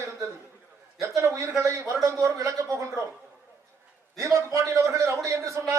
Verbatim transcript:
இருந்தது. எத்தனை உயிர்களை வருடந்தோறும் இழக்கப் போகின்றோம். தீபக் பாண்டியன் அவர்கள் ரவுடி என்று சொன்னார்.